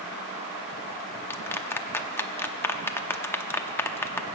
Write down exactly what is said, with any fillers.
(no speech)